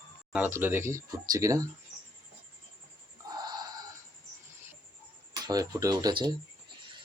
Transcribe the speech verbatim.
নাড়া তুলে দেখি ফুটছে কিনা। সবাই ফুটে উঠেছে।